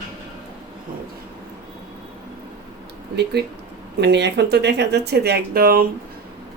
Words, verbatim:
liquid মানে এখন তো দেখা যাচ্ছে যে একদম